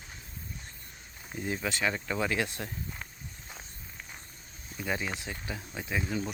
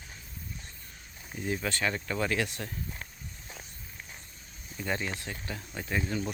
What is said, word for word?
এই যে পাশে আরেকটা বাড়ি আছে, গাড়ি আছে একটা, হয়তো একজন